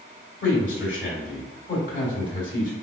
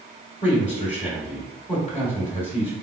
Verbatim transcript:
Pray, Mister Shandy, what patent has he